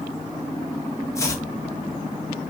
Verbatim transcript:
(no speech)